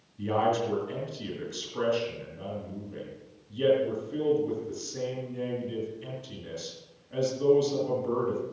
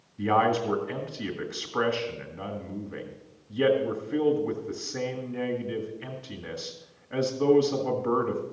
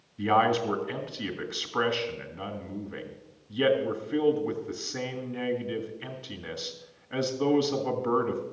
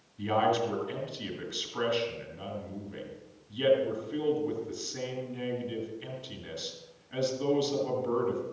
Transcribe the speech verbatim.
The eyes were empty of expression and unmoving, yet were filled with the same negative emptiness as those of a bird of